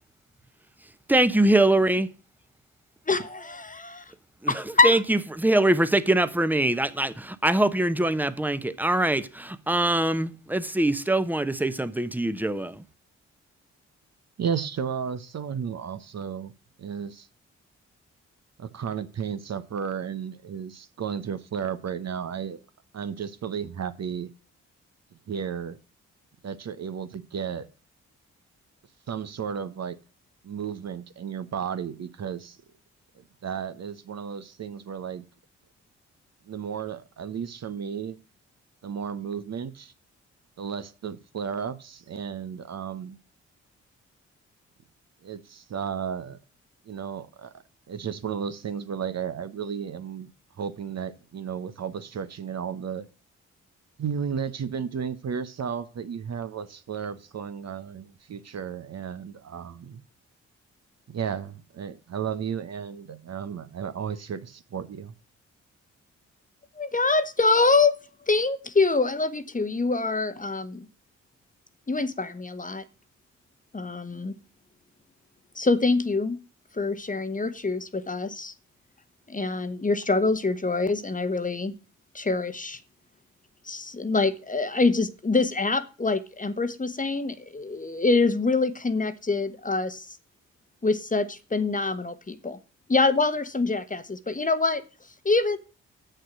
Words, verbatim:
Thank you, Hillary. Thank you, for, Hillary, for sticking up for me. I, I, I hope you're enjoying that blanket. All right. Um, let's see. Stove wanted to say something to you, Joel. Yes, Joel, as someone who also is a chronic pain sufferer and is going through a flare-up right now, I, I'm just really happy to hear that you're able to get some sort of like movement in your body, because that is one of those things where like the more, at least for me, the more movement, the less the flare-ups, and um, it's uh, you know, it's just one of those things where like I, I really am hoping that, you know, with all the stretching and all the healing that you've been doing for yourself, that you have less flare-ups going on in the future. And um, yeah, I, I love you, and um, I'm always here to support you. Oh my God, Stove! Thank you. I love you too. You are, um, you inspire me a lot. Um, so thank you for sharing your truths with us, and your struggles, your joys, and I really cherish, like, I just, this app, like Empress was saying, it has really connected us with such phenomenal people. Yeah, well, there's some jackasses, but you know what? Even